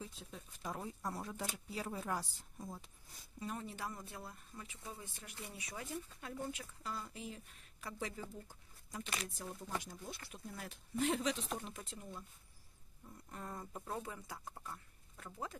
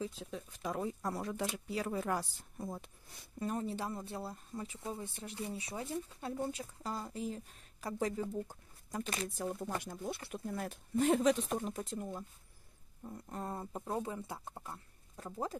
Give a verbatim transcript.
быть это второй, а может даже первый раз. Вот. Но недавно вот делала мальчуковый с рождения еще один альбомчик, а, и как бэби-бук. Там тоже сделала бумажную обложку, что-то меня на эту, в эту сторону потянуло. А, попробуем так пока работать.